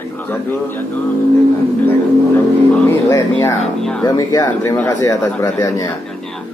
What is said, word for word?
Jadul dengan teknologi milenial. Demikian, terima kasih atas perhatiannya.